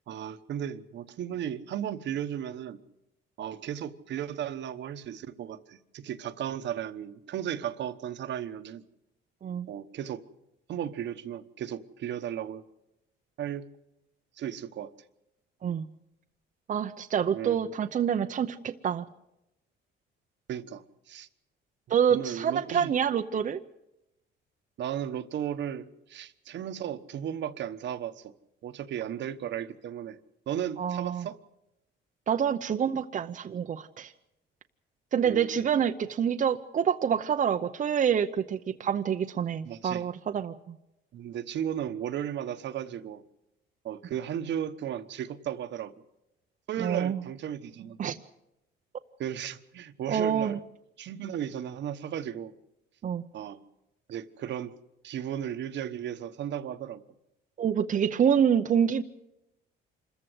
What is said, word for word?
아, 근데 뭐 충분히 한 번 빌려주면은 어, 계속 빌려달라고 할 수 있을 것 같아. 특히 가까운 사람이, 평소에 가까웠던 사람이면은 음, 어, 계속 한 번 빌려주면 계속 빌려달라고 할 수 있을 것 같아. 음. 아, 진짜 로또 음, 당첨되면 참 좋겠다. 그러니까 너 저는 사는 로또, 편이야, 로또를? 나는 로또를 살면서 두 번밖에 안 사봤어. 어차피 안 될 걸 알기 때문에. 너는 어, 사봤어? 나도 한 두 번밖에 안 사본 것 같아. 근데 내 음, 주변은 이렇게 종이적 꼬박꼬박 사더라고. 토요일 그 되기, 밤 되기 전에 바로바로 맞지. 사더라고. 내 친구는 월요일마다 사가지고 어, 그 한 주 동안 즐겁다고 하더라고. 토요일 날 어, 당첨이 되잖아. 그래서 월요일 날 어, 출근하기 전에 하나 사가지고 어. 아 이제 그런 기분을 유지하기 위해서 산다고 하더라고. 어, 뭐 되게 좋은 동기,